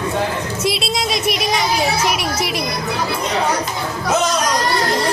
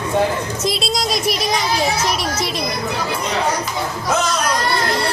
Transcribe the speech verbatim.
cheating uncle cheating uncle cheating cheating